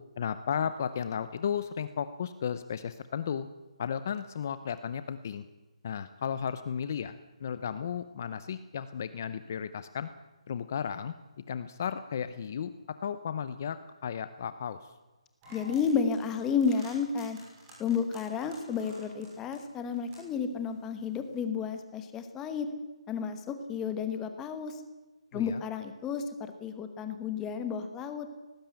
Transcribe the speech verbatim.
Kenapa pelatihan laut itu sering fokus ke spesies tertentu? Padahal kan semua kelihatannya penting. Nah, kalau harus memilih ya, menurut kamu mana sih yang sebaiknya diprioritaskan? Terumbu karang, ikan besar kayak hiu, atau mamalia kayak la- paus? Jadi banyak ahli menyarankan terumbu karang sebagai prioritas karena mereka menjadi penopang hidup ribuan spesies lain, termasuk hiu dan juga paus. Oh Terumbu ya? karang itu seperti hutan hujan bawah laut.